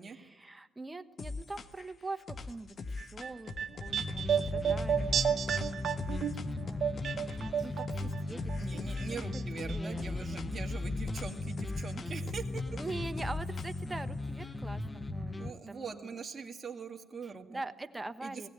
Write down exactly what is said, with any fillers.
Не? Нет, нет, ну там про любовь какую-нибудь тяжелую такую, прям страдания. Ну, таксист едет. Не, не, не руки вверх, да? Где вы же, где же вы, девчонки, девчонки? Не-не, а вот, кстати, да, руки вверх классно. Ну, вот, мы нашли веселую русскую группу. Да, это авария.